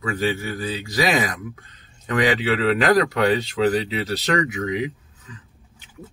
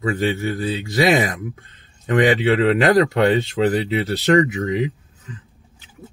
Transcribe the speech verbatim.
where they do the exam, and we had to go to another place where they do the surgery.